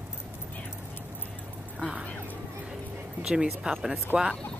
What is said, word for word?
Ah, Jimmy's popping a squat.